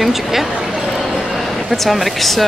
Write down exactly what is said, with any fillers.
Jumčik je. Pēc Amerikas